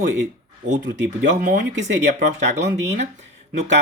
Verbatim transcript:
outro tipo de hormônio, que seria a prostaglandina. No caso